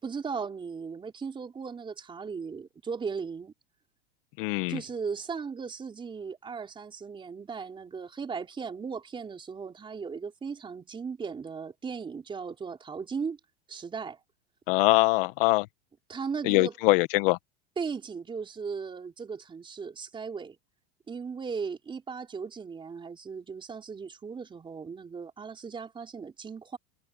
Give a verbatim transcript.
不知道你有没有听说过那个查理卓别林？就嗯。是上个世纪二三十年代那个黑白片默片的时候，他有一个非常经典的电影叫做《淘金时代》。啊，啊。它那个有听过有听过。背景就是这个城市 Skyway。因为一八九几年还是就是上世纪初的时候，那个阿拉斯加发现了金矿。